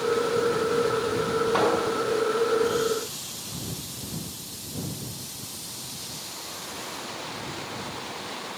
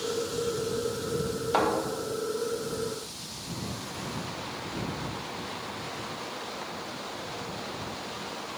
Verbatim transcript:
(no speech)